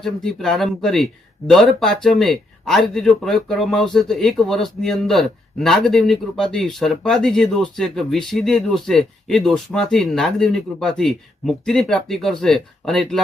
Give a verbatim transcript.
પાંચમથી પ્રારંભ કરી દર પાંચમે આ રીતે જો પ્રયોગ કરવામાં આવશે તો એક વર્ષની અંદર નાગદેવની કૃપાથી સર્પાદી જે દોષ છે કે વિષિદે દોષ છે એ દોષમાંથી નાગદેવની કૃપાથી મુક્તિની પ્રાપ્તિ કરશે અને એટલા